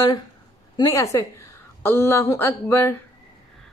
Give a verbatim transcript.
नहीं, ऐसे अल्लाहु अकबर,